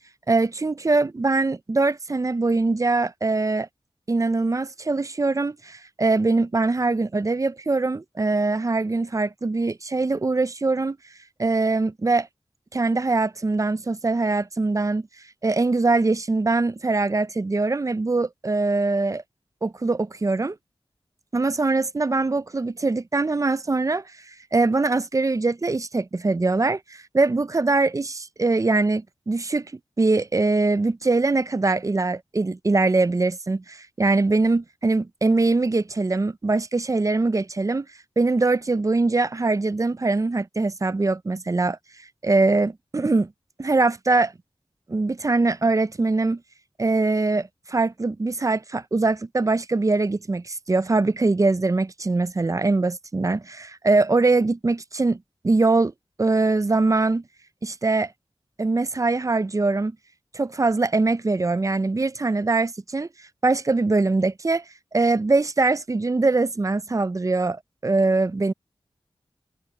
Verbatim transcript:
E, çünkü ben dört sene boyunca e, inanılmaz çalışıyorum. E, benim ben her gün ödev yapıyorum. E, her gün farklı bir şeyle uğraşıyorum. E, ve kendi hayatımdan, sosyal hayatımdan, e, en güzel yaşımdan feragat ediyorum ve bu e, okulu okuyorum. Ama sonrasında ben bu okulu bitirdikten hemen sonra e, bana asgari ücretle iş teklif ediyorlar. Ve bu kadar iş e, yani düşük bir e, bütçeyle ne kadar iler, il- ilerleyebilirsin? Yani benim hani emeğimi geçelim, başka şeylerimi geçelim. Benim dört yıl boyunca harcadığım paranın haddi hesabı yok mesela. E, Her hafta bir tane öğretmenim e, farklı bir saat fa- uzaklıkta başka bir yere gitmek istiyor. Fabrikayı gezdirmek için mesela en basitinden. E, oraya gitmek için yol, e, zaman, işte e, mesai harcıyorum. Çok fazla emek veriyorum. Yani bir tane ders için başka bir bölümdeki e, beş ders gücünde resmen saldırıyor e, benim.